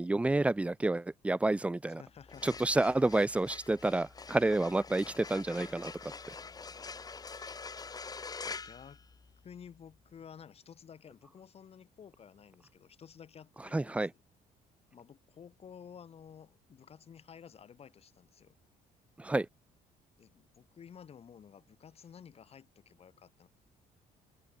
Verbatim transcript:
嫁選びだけはやばいぞみたいなちょっとしたアドバイスをしてたら彼はまた生きてたんじゃないかなとかって。逆に僕はなんか一つだけ、僕もそんなに後悔はないんですけど一つだけあって、はいはい、まあ、僕高校あの部活に入らずアルバイトしてたんですよ。はい。で僕今でも思うのが部活何か入っとけばよかった